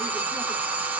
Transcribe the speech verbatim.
(no speech)